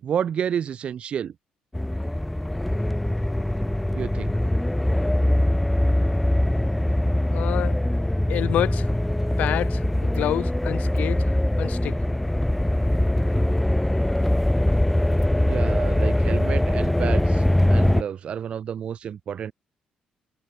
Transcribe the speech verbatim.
What gear is essential, you think? Uh, Helmets, pads, gloves, and skates, and stick. Yeah, like helmet and pads and gloves are one of the most important.